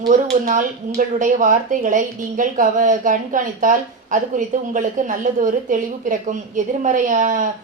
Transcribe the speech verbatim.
ஒரு ஒரு நாள் உங்களுடைய வார்த்தைகளை நீங்கள் கவ கண்காணித்தால் அது குறித்து உங்களுக்கு நல்லதொரு தெளிவு பிறக்கும். எதிர்மறையா